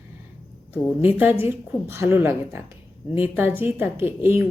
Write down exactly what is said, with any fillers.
তো নেতাজির খুব ভালো লাগে তাকে, নেতাজি তাকে এই